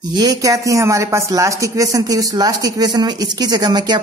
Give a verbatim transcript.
ये क्या थी हमारे पास लास्ट इक्वेशन थी, उस लास्ट इक्वेशन में इसकी जगह मैं क्या